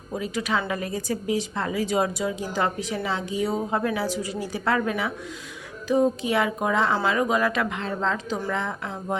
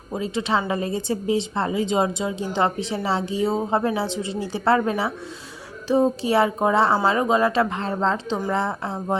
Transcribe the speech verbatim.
ওর একটু ঠান্ডা লেগেছে, বেশ ভালোই জ্বর জ্বর, কিন্তু অফিসে না গিয়েও হবে না, ছুটি নিতে পারবে না। তো কি আর করা, আমারও গলাটা ভারবার, তোমরা